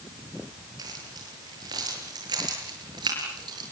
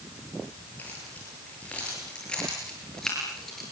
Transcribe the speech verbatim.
(no speech)